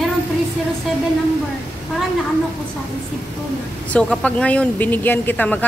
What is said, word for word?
Meron three zero seven number. Parang naano ko sa isip ko na. So kapag ngayon binigyan kita, mag